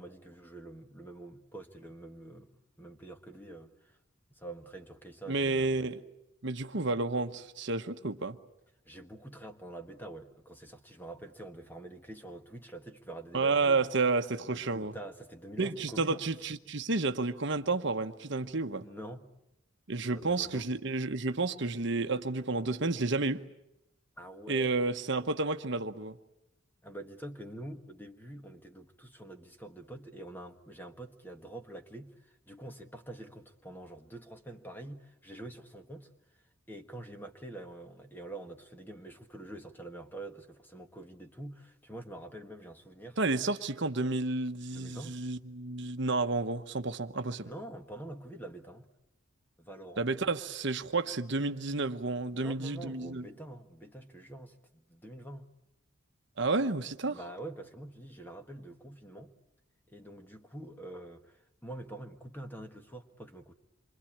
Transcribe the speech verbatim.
On m'a dit que vu que je jouais le, le même poste et le même, euh, même player que lui, euh, ça va me traîner sur Kai'Sa. Mais, mais du coup, Valorant, tu y as joué toi ou pas? J'ai beaucoup tryhard pendant la bêta, ouais. Quand c'est sorti, je me rappelle, tu sais, on devait farmer les clés sur Twitch, là, tu sais, tu te verras des dégâts. Ouais, c'était ouais, c'était trop chiant, gros. Ça, c'était Mais deux mille onze, tu, c'était t'attends- Covid. tu, tu, tu sais, j'ai attendu combien de temps pour avoir une putain de clé ou pas? Non, Et je ça pense que je l'ai, je, je pense que je l'ai attendu pendant deux semaines, je l'ai jamais eu. Ah Et ouais. euh, c'est un pote à moi qui me l'a drop, gros. Ah bah dis-toi que nous, au début, on était donc tous sur notre Discord de potes et on a un- j'ai un pote qui a drop la clé. Du coup, on s'est partagé le compte pendant genre deux trois semaines, pareil. J'ai joué sur son compte et quand j'ai eu ma clé, là, on a- et là, on a tous fait des games. Mais je trouve que le jeu est sorti à la meilleure période parce que forcément Covid et tout. Puis moi, je me rappelle même, j'ai un souvenir. Putain, il est sorti quand deux mille vingt. deux mille dix? Non, avant, gros, cent pour cent, impossible. Non, pendant la Covid, la bêta, hein. La Valorant. bêta, c'est, je crois que c'est deux mille dix-neuf, gros, hein, Non, non, non, gros, deux mille dix-huit-deux mille dix-neuf. bêta, hein. Bêta, je te jure, hein, c'était deux mille vingt. Ah ouais, aussi tard? Bah ouais, parce que moi, tu dis, j'ai le rappel de confinement. Et donc, du coup, euh, moi, mes parents, ils me coupaient Internet le soir pour pas que je me couche.